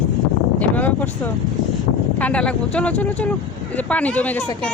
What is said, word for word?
এভাবে করছো ঠান্ডা লাগবো চলো চলো চলো এই যে পানি জমে গেছে